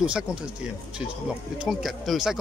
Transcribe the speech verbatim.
au cinquante-quatrième, c'est non, le trente-quatre, euh, cinquante